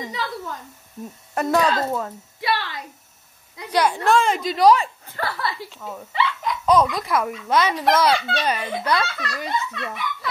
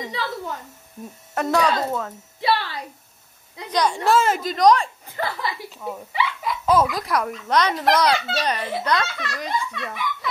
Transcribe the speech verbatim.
Another one. Another no. one. Die. That, no, no, do not. Die. Oh. oh, look how he landed up there. That's the worst. Yeah.